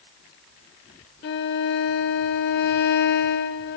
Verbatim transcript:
(no speech)